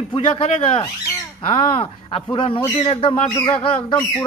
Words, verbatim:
पूजा करेगा। हाँ, अब पूरा नौ दिन एकदम माँ दुर्गा का एकदम पूरा